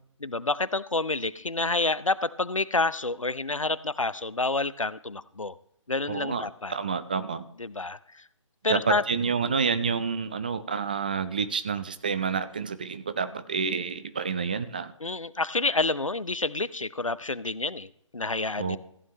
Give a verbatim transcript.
'Di ba, bakit ang COMELEC hinahaya dapat 'pag may kaso or hinaharap na kaso bawal kang tumakbo, gano'n Oo lang nga, dapat, tama, tama. 'di ba? Pero Dapat sa 'yun yung ano, 'yan yung ano, ah, glitch ng sistema natin sa tingin ko dapat, eh, ibahin na 'yan na mm, actually alam mo hindi siya glitch, eh, corruption din 'yan, eh, hinahayaan nila. Oo.